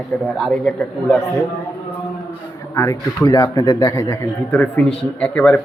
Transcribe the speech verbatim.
একটা ডয়ার আর এই যে একটা টুল আছে আর একটু খুলে আপনাদের দেখাই। দেখেন ভিতরে ফিনিশিং একেবারে